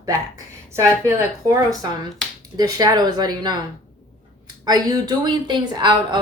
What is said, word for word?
back. So I feel like Koro-san, the shadow is letting you know. Are you doing things out of